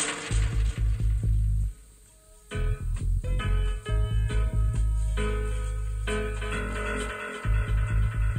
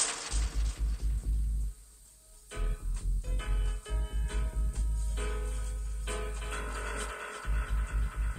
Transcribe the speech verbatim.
(no speech)